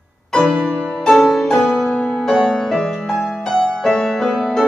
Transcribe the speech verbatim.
(no speech)